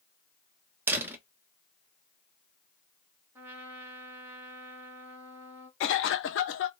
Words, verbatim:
(no speech)